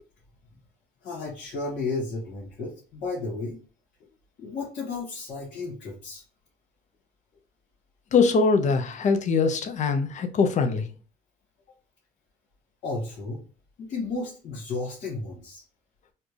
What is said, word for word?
Ah, it surely is adventurous. By the way, what about cycling trips? Those are the healthiest and eco friendly. Also, the most exhausting ones.